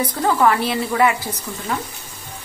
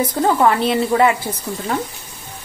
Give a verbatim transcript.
వేసుకుని ఒక ఆనియన్ ని కూడా యాడ్ చేసుకుంటున్నాం.